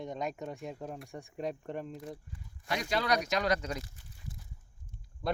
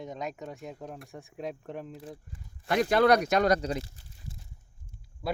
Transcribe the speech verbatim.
Like કરો, share કરો અને સબસ્ક્રાઇબ કરો મિત્રો. ચાલુ રાખી ચાલુ રાખજો ઘડી.